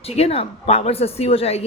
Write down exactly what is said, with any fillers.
ठीक है ना, पावर सस्ती हो जाएगी।